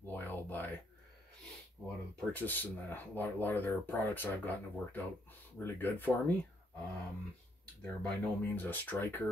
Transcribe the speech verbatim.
loyal by a lot of the purchase, and a lot, a lot of their products I've gotten have worked out really good for me. Um, they're by no means a striker